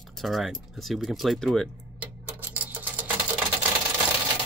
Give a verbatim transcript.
It's all right. Let's see if we can play through it.